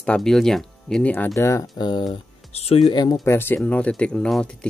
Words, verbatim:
stabilnya. Ini ada uh, Suyu Emo versi nol titik nol titik